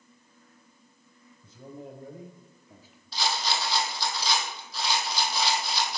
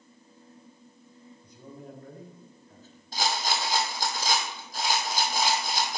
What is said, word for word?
Is your man ready? asked